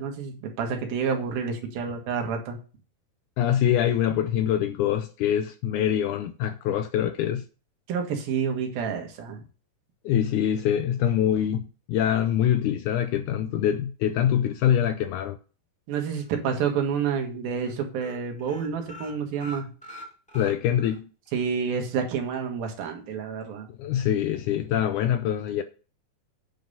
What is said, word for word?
No sé si te pasa que te llega a aburrir escucharlo a cada rato. Ah, sí, hay una, por ejemplo, de Ghost que es Marion Across, creo que es. Creo que sí ubica esa. Y sí, se, está muy, ya muy utilizada, que tanto, de, de tanto utilizarla ya la quemaron. No sé si te pasó con una de Super Bowl, no sé cómo se llama. La de Kendrick. Sí, esa quemaron bastante, la verdad. Sí, sí, estaba buena, pero ya